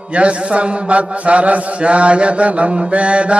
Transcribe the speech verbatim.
यः संवत्सरस्यायतनं वेद